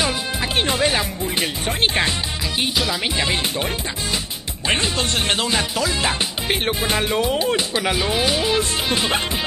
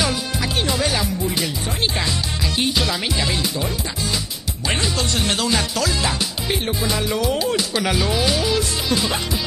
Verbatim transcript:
Aquí no ve la hamburguesónica. Aquí solamente ve el torta. Bueno, entonces me da una torta. Pero con alos, con alos.